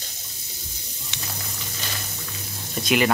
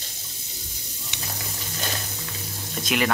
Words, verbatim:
Kecilin